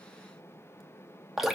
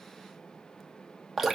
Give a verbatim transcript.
(no speech)